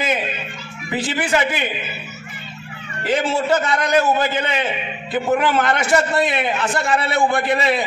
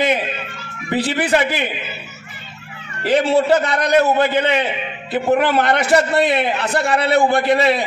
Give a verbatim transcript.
BJP साठी एक मोठं कार्यालय उभं केलंय की पूर्ण महाराष्ट्रात नाहीये असं कार्यालय उभं केलंय।